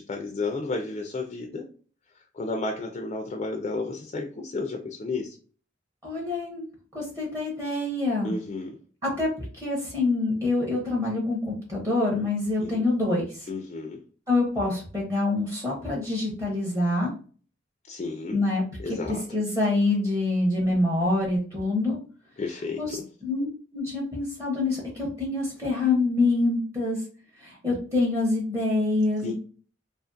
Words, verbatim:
Digitalizando, vai viver sua vida, quando a máquina terminar o trabalho dela, você segue com o seu, já pensou nisso? Olha, hein, gostei da ideia. Uhum, Até porque, assim, eu eu trabalho com computador, mas eu sim. tenho dois. Uhum. Então eu posso pegar um só para digitalizar, Sim, né, porque exato, precisa aí de de memória e tudo. Gos perfeito. não não tinha pensado nisso. É que eu tenho as ferramentas, eu tenho as ideias, Sim.